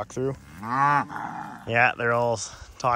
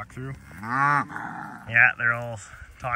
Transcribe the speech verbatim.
Walk through. Yeah, they're all